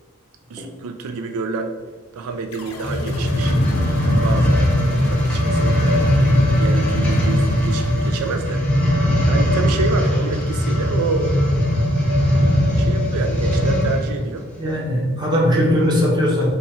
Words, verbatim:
üst kültür gibi görülen daha medeni, daha gelişmiş bazı tartışmasına geç, geçemez de. Yani tabii şey var, onun etkisiyle o şey yapıyor yani, gençler tercih ediyor. Yani adam kültürünü satıyorsa